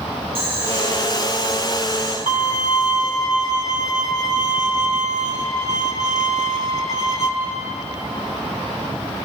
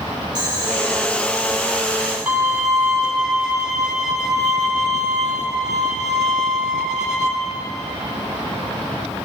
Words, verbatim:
(no speech)